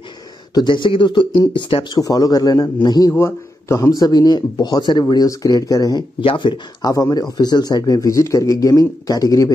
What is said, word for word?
तो जैसे कि दोस्तों इन स्टेप्स को फॉलो कर लेना, नहीं हुआ तो हम सभी ने बहुत सारे वीडियोस क्रिएट करे हैं, या फिर आप हमारे ऑफिशियल साइट में विजिट करके गेमिंग कैटेगरी पे